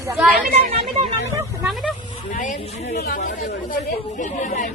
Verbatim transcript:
নামে দাও নামে দাও নামে দাও নামে দাও